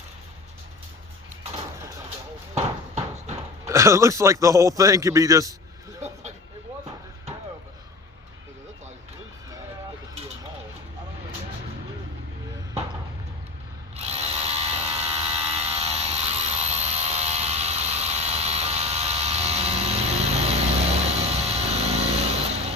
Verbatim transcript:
It looks like the whole thing could be just. It wasn't just go, but it looks like it's loose now. Look at the mall. I don't know if that's loose.